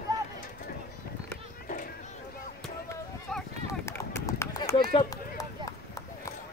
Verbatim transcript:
Stop, stop.